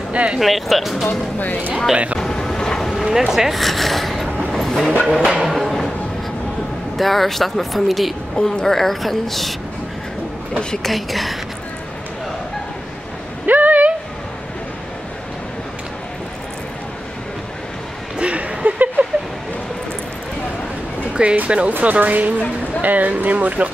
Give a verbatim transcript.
Nee. negentig. Valt nog mee. Ja. Net weg. Daar staat mijn familie onder ergens. Even kijken. Doei! Oké, okay, ik ben overal doorheen. En nu moet ik nog